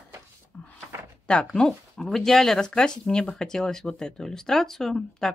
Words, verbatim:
Так, ну, в идеале раскрасить мне бы хотелось вот эту иллюстрацию. Так,